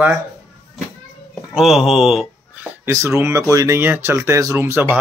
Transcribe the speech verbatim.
ओहो, इस रूम में कोई नहीं है, चलते हैं इस रूम से बाहर।